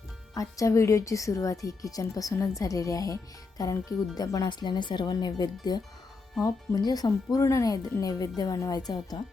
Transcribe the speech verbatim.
आजच्या व्हिडिओची सुरुवात ही किचनपासूनच झालेली आहे, कारण की उद्यापन असल्याने सर्व नैवेद्य म्हणजे संपूर्ण नै नैवेद्य बनवायचा होता.